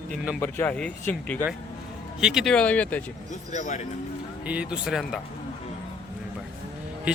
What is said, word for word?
तीन नंबरची आहे शिंगटी गाय. ही किती वेळा येताची? दुसऱ्या वारीला. ही दुसऱ्यांदा.